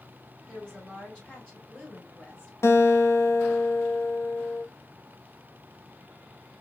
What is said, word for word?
There was a large patch of blue in the west.